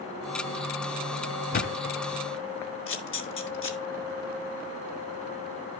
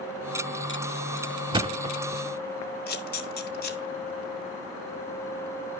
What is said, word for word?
(no speech)